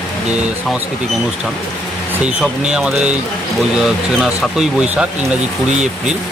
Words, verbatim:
যে সাংস্কৃতিক অনুষ্ঠান সেই সব নিয়ে আমাদের এই বই হচ্ছে না সাতই বৈশাখ ইংরাজি কুড়ি এপ্রিল